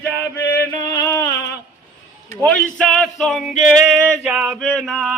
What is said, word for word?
যাবে না, পয়সা সঙ্গে যাবে না।